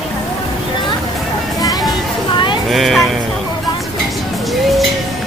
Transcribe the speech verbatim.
네.